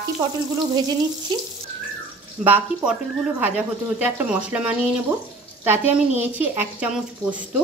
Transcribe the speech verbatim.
বাকি পটলগুলো ভেজে নিচ্ছি। বাকি পটলগুলো ভাজা হতে হতে একটা মশলা বানিয়ে নেব। তাতে আমি নিয়েছি এক চামচ পোস্ত,